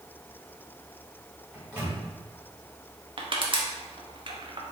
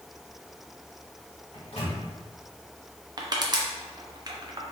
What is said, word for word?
(no speech)